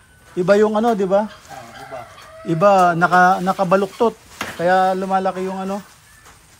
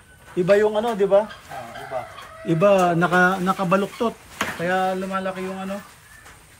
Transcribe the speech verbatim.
Iba yung ano, di ba? Ah, iba. Iba, naka, nakabaluktot. Kaya lumalaki yung ano.